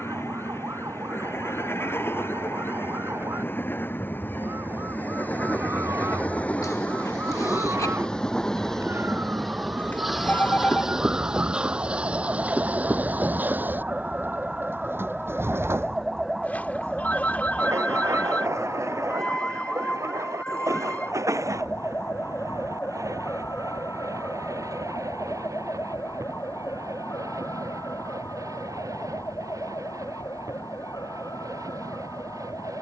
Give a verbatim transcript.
(no speech)